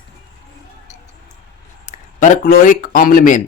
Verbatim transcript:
perchloric अम्ल में